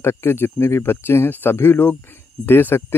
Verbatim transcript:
तक के जितने भी बच्चे हैं सभी लोग दे सकते हैं।